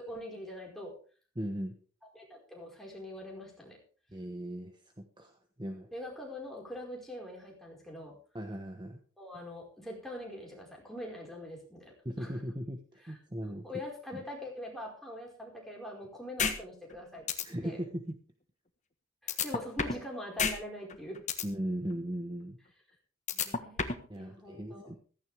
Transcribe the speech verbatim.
おにぎりじゃないとうんうん。ダメだってもう最初に言われましたね。ええ、そっか。でも理学部のクラブチームに入ったんですけど、はいはいはいはい。もうあの絶対おにぎりにしてください。米じゃないとダメですみたいな。それはもうおやつ食べたければ、パンおやつ食べたければ、もう米の人にしてくださいって言って、でもそんな時間も与えられないっていう。うんうんうんうん。いや、大変ですね。